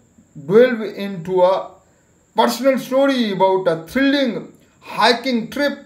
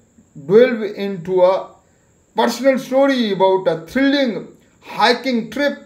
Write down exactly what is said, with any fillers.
delve into a personal story about a thrilling hiking trip